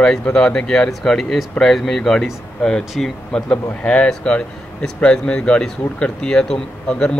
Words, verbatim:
price बता दें कि यार इस गाड़ी इस प्राइस में ये गाड़ी अच्छी मतलब है, इस गाड़ी इस प्राइस में गाड़ी सूट करती है, तो अगर